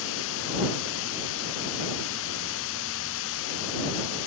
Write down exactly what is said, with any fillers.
(no speech)